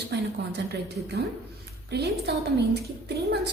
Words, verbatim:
పైన కాన్సన్ట్రేట్ చేద్దాం. ప్రిలిమ్స్ తర్వాత మెయిన్స్కి త్రీ మంత్స్